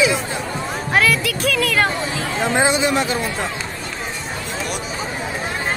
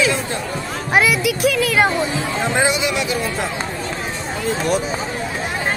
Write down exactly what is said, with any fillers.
अरे दिख ही नहीं रहा होली। मेरे को तो मैं करूँगा बहुत